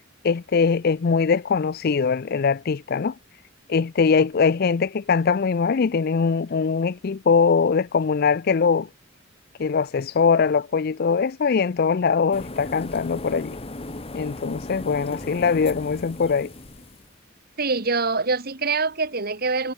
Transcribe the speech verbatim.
este, es muy desconocido el, el artista, ¿no? Este, y hay, hay gente que canta muy mal y tienen un, un equipo descomunal que lo, que lo asesora, lo apoya y todo eso, y en todos lados está cantando por allí. Entonces, bueno, así es la vida, como dicen por ahí. Sí, yo, yo sí creo que tiene que ver